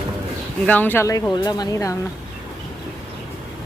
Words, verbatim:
ਗਊਸ਼ਾਲਾ ਹੀ ਖੋਲ ਲਾ ਮਨੀ ਆਰਾਮ ਨਾਲ।